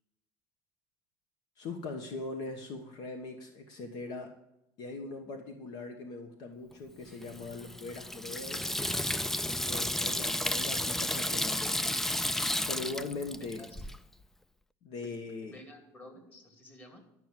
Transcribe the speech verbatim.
sus canciones, sus remix, etcétera. Y hay uno en particular que me gusta mucho que se llama Los Veras Brothers, pero igualmente de Vegan Brothers, así se llama.